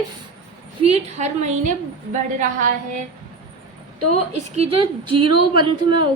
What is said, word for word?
feet हर महीने बढ़ रहा है, तो इसकी जो जीरो मंथ में